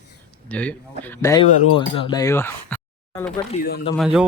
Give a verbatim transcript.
જોયું ડાઈવર હું હતો ડાઈવર ચાલુ કરી દીધો ને તમે જો